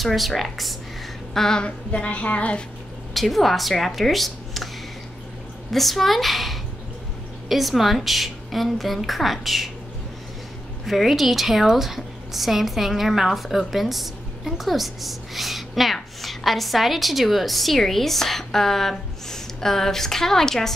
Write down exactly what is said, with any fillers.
Tyrannosaurus Rex. Um, then I have two Velociraptors. This one is Munch and then Crunch. Very detailed. Same thing, their mouth opens and closes. Now, I decided to do a series uh, of kind of like Jurassic